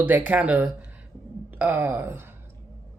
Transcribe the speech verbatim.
that kind of uh,